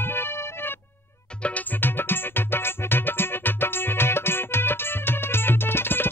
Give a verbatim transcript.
(no speech)